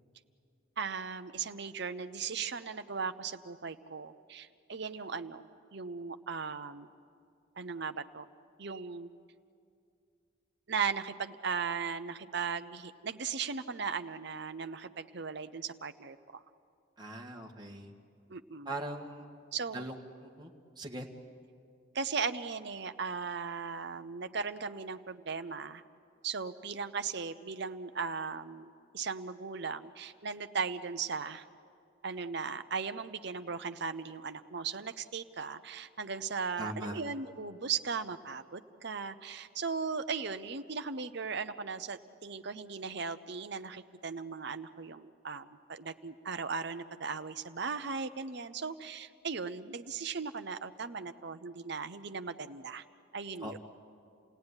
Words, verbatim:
Um, isang major na desisyon na nagawa ko sa buhay ko, ayan yung ano, yung, um, ano nga ba 'to, yung na nakipag, ah, nakipaghi nagdesisyon ako na ano, na na makipaghiwalay dun sa partner ko. Ah, okey. Mm. Parang So nalung mm, sige. kasi ano yan, eh, um, nagkaroon kami ng problema. So bilang kasi bilang, um, isang magulang nandun tayo dun sa ano na ayaw mong bigyan ng broken family yung anak mo. So nag-stay ka hanggang sa alam mo Tama. yun, maubos ka, mapagod ka. So ayun, yung pinaka-major ano ko na sa tingin ko hindi na healthy na nakikita ng mga anak ko yung, um, pag naging araw-araw na pag-aaway sa bahay, ganyan. So ayun, nagdesisyon ako na, "Oh, tama na 'to, hindi na hindi na maganda." Ayun yun. Oo.